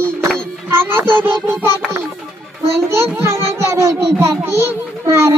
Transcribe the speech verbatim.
खानाच्या भेटीसाठी म्हणजेच खानाच्या भेटीसाठी